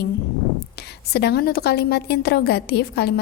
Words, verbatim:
Sedangkan untuk kalimat interrogatif, kalimat